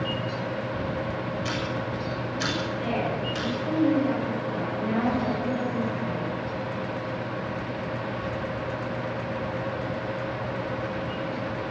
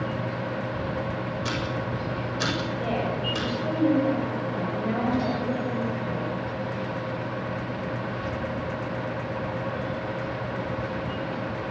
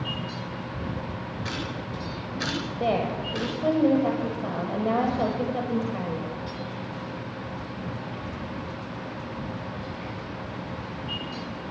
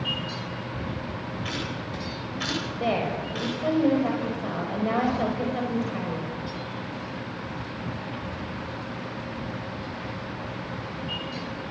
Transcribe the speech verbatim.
There, you should know that before, and now I shall pick up and carry it.